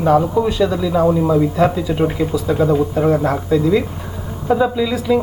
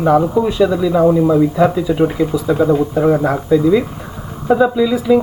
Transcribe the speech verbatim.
ನಾಲ್ಕು ವಿಷಯದಲ್ಲಿ ನಾವು ನಿಮ್ಮ ವಿದ್ಯಾರ್ಥಿ ಚಟುವಟಿಕೆ ಪುಸ್ತಕದ ಉತ್ತರಗಳನ್ನು ಹಾಕ್ತಾ ಇದ್ದೀವಿ. ಅದರ ಪ್ಲೇಲಿಸ್ಟ್ ಲಿಂಕ್